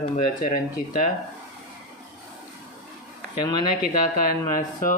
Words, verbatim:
pembelajaran kita, yang mana kita akan masuk